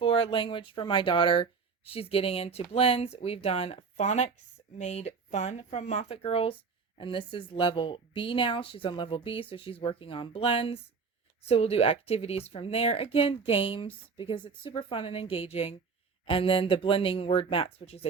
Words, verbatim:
for language for my daughter. She's getting into blends. We've done phonics made fun from Moffat Girls, and this is level B now. She's on level B, so she's working on blends. So we'll do activities from there. Again, games, because it's super fun and engaging. And then the blending word mats, which is a